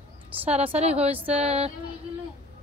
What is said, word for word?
সারাসারি হয়েছে